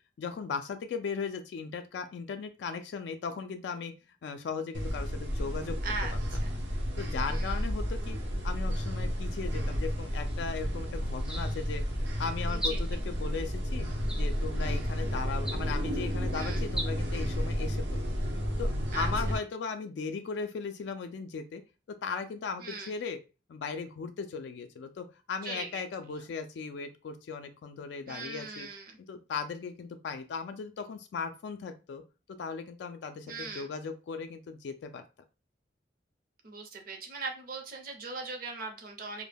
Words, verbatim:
যখন বাসা থেকে বের হয়ে যাচ্ছি ইন্টার কা ইন্টারনেট কানেকশন নেই তখন কিন্তু আমি আ সহজে কিন্তু কারো সাথে যোগাযোগ করতে পারতাম আচ্ছা। না। তো যার কারণে হতো কি আমি অনেক সময় পিছিয়ে যেতাম। যেরকম একটা এরকম একটা ঘটনা আছে যে আমি আমার জি। বন্ধুদেরকে বলে এসেছি যে, "তোমরা এখানে দাঁড়াও।" মানে আমি যে এখানে দাঁড়াচ্ছি তোমরা কিন্তু এই সময় এসে পড়ো। তো আমার আচ্ছা। হয়তোবা আমি দেরি করে ফেলেছিলাম ঐদিন যেতে। তো তারা কিন্তু আমাকে হুম। ছেড়ে বাইরে ঘুরতে চলে গিয়েছিল। তো আমি চলে একা, একা গিয়েছিল। বসে আছি, ওয়েট করছি অনেকক্ষণ ধরে দাঁড়িয়ে আছি। হুম। কিন্তু তাদেরকে কিন্তু পাইনি। তো আমার যদি তখন স্মার্টফোন থাকতো তো তাহলে কিন্তু আমি তাদের সাথে হুম। যোগাযোগ করে কিন্তু যেতে পারতাম। বুঝতে পেরেছি। মানে আপনি বলছেন যে যোগাযোগের মাধ্যমটা অনেক